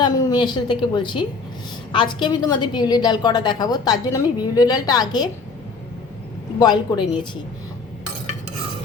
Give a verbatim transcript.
আমি মেয়ের থেকে বলছি। আজকে আমি তোমাদের বিউলি ডাল করা দেখাবো। তার জন্য আমি বিউলি ডালটা আগে বয়েল করে নিয়েছি।